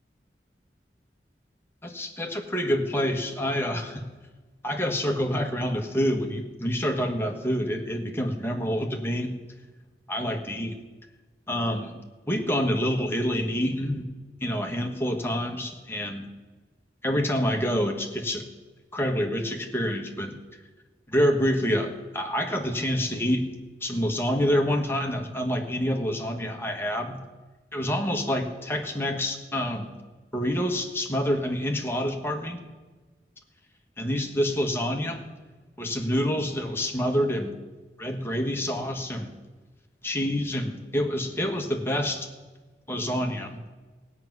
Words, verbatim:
That's that's a pretty good place. I uh, I got to circle back around to food. When you when you start talking about food, it, it becomes memorable to me. I like to eat. Um, we've gone to Little Italy and eaten, you know, a handful of times, and every time I go, it's it's an incredibly rich experience. But very briefly, uh, I I got the chance to eat some lasagna there one time. That's unlike any other lasagna I have. It was almost like Tex-Mex um, burritos smothered, I mean enchiladas, pardon me. And these this lasagna with some noodles that was smothered in red gravy sauce and cheese, and it was it was the best lasagna